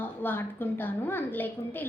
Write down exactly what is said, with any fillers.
వాడుకుంటాను. లేకుంటే